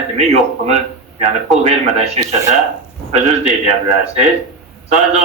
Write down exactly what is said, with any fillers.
mi? Yok, bunu yani pul vermeden şirkete özür dileyebilirsiniz. Sadece